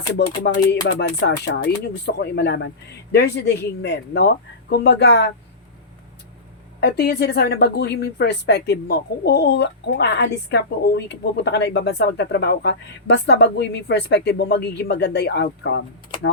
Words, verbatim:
possible kung mga ibabansa siya. Yun yung gusto kong imalaman. There's the hangman, no? Kumbaga, ito yung sinasabi na baguhin mo yung perspective mo. Kung oo, kung aalis ka po, uuwi, pupunta ka na ibang bansa, magtatrabaho ka, basta baguhin mo yung perspective mo, magiging maganda yung outcome, no?